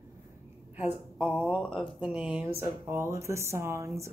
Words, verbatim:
Has all of the names of all of the songs